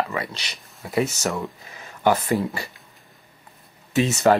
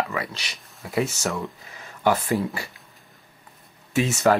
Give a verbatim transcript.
range. Okay, so I think these values